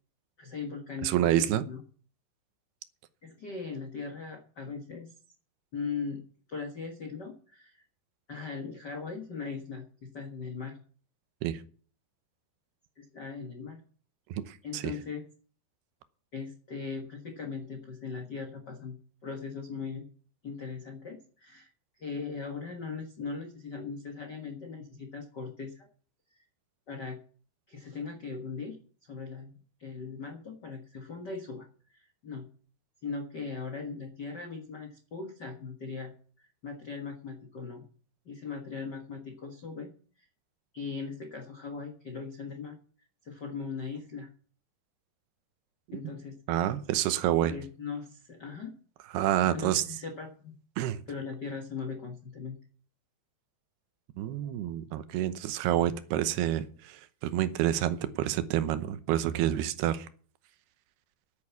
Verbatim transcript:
Pues hay ¿Es volcanes una activos, isla? ¿no? Es que en la Tierra a veces, mm, por así decirlo, ajá, el Hawái es una isla que está en el mar, Sí, está en el mar. sí, Entonces, este, prácticamente, pues en la Tierra pasan procesos muy interesantes que ahora no, neces- no necesitan, necesariamente necesitas corteza para que se tenga que hundir sobre la- el manto para que se funda y suba. No, sino que ahora el- la Tierra misma expulsa material, material magmático, no. Y ese material magmático sube y en este caso Hawái, que lo hizo en el mar, se formó una isla. Entonces, Ah, eso es Hawái. pues no sé, ajá, Ah, pues no sé si entonces. sepa, pero la Tierra se mueve constantemente. Mm, ok, entonces Hawái te parece pues muy interesante por ese tema, ¿no? Por eso quieres visitarlo.